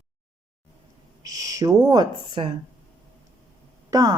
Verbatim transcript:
Що це? Так.